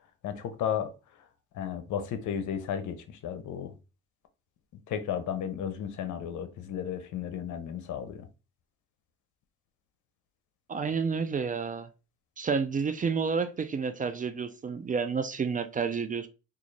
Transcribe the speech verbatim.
Yani çok daha e, basit ve yüzeysel geçmişler. Bu tekrardan benim özgün senaryolara, dizilere ve filmlere yönelmemi sağlıyor. Aynen öyle ya. Sen dizi film olarak peki ne tercih ediyorsun? Yani nasıl filmler tercih ediyorsun?